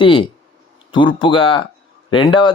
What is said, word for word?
తూర్పుగా, రెండవ